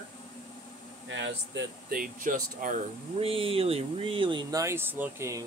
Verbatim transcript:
as that they just are really, really nice looking